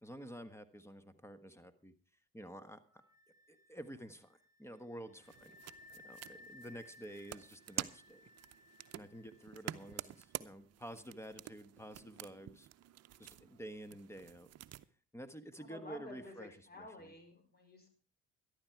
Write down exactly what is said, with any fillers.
As long as I'm happy, as long as my partner's happy, you know, I, I, everything's fine. You know, the world's fine. You know, the next day is just the next day. And I can get through it as long as it's, you know, positive attitude, positive vibes, just day in and day out. And that's a, it's a good way to refresh, especially. When you